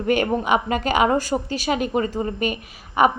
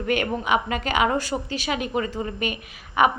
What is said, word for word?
এবং আপনাকে আরও শক্তিশালী করে তুলবে।